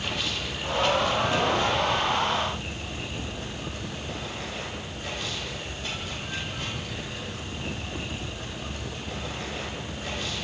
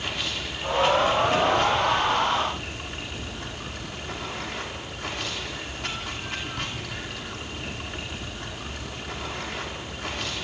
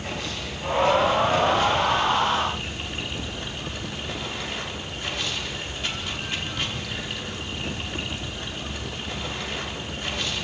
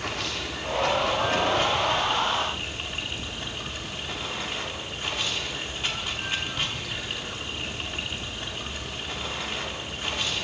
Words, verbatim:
(no speech)